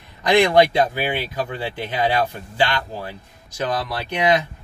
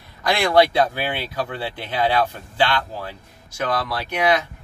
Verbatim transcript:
I didn't like that variant cover that they had out for that one. So I'm like, yeah,